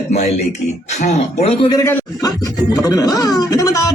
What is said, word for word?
माय लेकी. हा, ओळख वगैरे काय